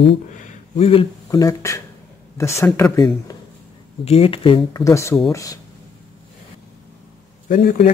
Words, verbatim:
we will connect the center pin, gate pin to the source. When we connect